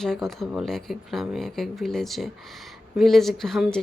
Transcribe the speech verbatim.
ভাষায় কথা বলে, এক এক গ্রামে এক এক ভিলেজে ভিলেজ গ্রাম যে